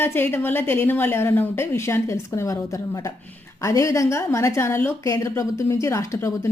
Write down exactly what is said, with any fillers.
చేయడం వల్ల తెలియని వాళ్ళు ఎవరైనా ఉంటే విషయాన్ని తెలుసుకునేవారు అవుతారు అనమాట. అదేవిధంగా మన ఛానల్లో కేంద్ర ప్రభుత్వం నుంచి రాష్ట్ర ప్రభుత్వం